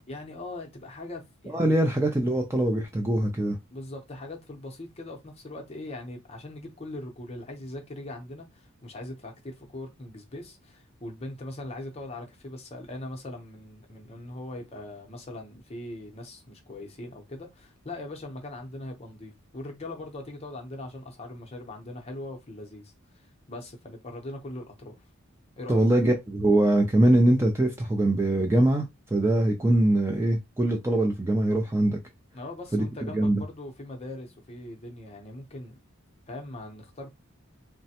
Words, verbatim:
يعني اه تبقى حاجة في اه، اللي هي يعني. الحاجات اللي هو الطلبة بيحتاجوها كده. بالظبط، حاجات في البسيط كده، وفي نفس الوقت ايه يعني عشان نجيب كل الرجوله اللي عايز يذاكر يجي عندنا، ومش عايز يدفع كتير في كووركينج سبيس، والبنت مثلا اللي عايزه تقعد على كافيه بس قلقانه مثلا من من ان هو يبقى مثلا في ناس مش كويسين او كده، لا يا باشا المكان عندنا هيبقى نضيف، والرجاله برضو هتيجي تقعد عندنا عشان اسعار المشارب عندنا حلوه وفي اللذيذ، بس فنبقى راضينا كل الاطراف. ايه طب رايك؟ والله جامد، هو كمان ان انت تفتحه جنب جامعة، فده هيكون ايه، كل الطلبة اللي في الجامعة يروح عندك. اه بس فدي وانت فكرة جنبك جامدة. برضو في مدارس وفي دنيا يعني، ممكن فاهم، ما نختار